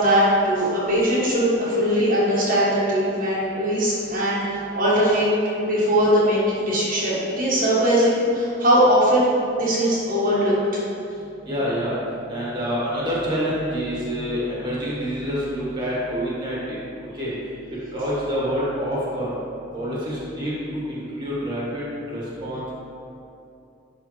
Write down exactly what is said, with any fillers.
that too. A patient should fully understand the treatment risk and alternate before the making decision. It is surprising how often this is overlooked. Yeah, yeah. And uh, another challenge is uh, emerging diseases. Look at COVID nineteen. Okay, it caught the world off guard. Policies need to include rapid response